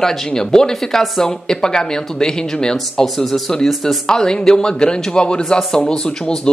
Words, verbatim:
dobradinha bonificação e pagamento de rendimentos aos seus acionistas, além de uma grande valorização nos últimos doze